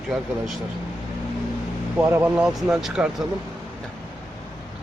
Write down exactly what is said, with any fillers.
Arkadaşlar bu arabanın altından çıkartalım.